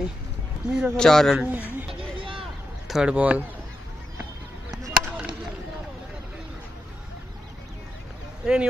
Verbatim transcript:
चार run, third ball. ए